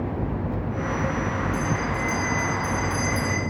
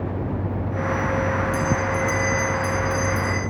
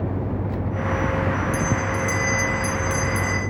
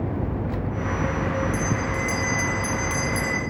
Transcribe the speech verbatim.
(no speech)